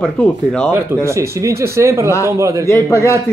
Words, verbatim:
per tutti, no? Per tutti, sì, si vince sempre la tombola del comune. Li hai pagati